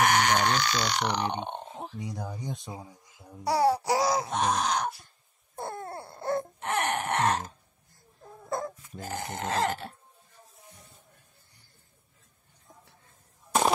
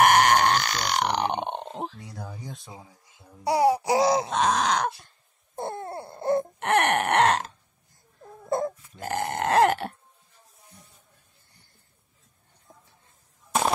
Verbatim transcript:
नींद आ रही है, सोने